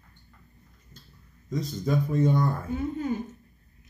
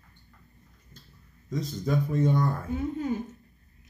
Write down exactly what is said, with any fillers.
This is definitely all right. Mm-hmm.